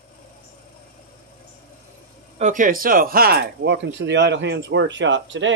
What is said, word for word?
Okay, so hi, welcome to the Idle Hands Workshop. Today